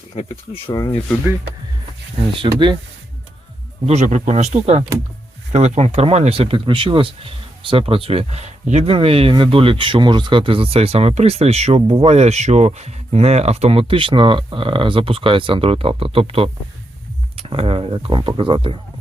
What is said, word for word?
Не підключили ні туди, ні сюди. Дуже прикольна штука. Телефон в кармані, все підключилось, все працює. Єдиний недолік, що можу сказати за цей самий пристрій, що буває, що не автоматично запускається Android Auto. Тобто, як вам показати,